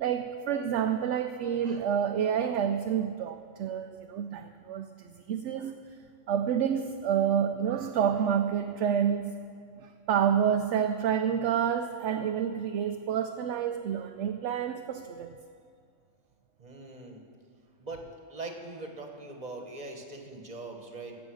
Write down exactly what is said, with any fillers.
Like, for example, I feel uh, A I helps in doctors, you know, diagnose diseases, uh, predicts, uh, you know, stock market trends, powers self-driving cars, and even creates personalized learning plans for students. Hmm. But like we were talking about, A I is taking jobs, right?